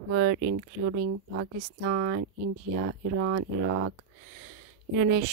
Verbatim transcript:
world, including Pakistan, India, Iran, Iraq, Indonesia,